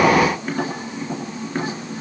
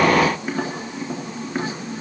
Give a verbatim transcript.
(no speech)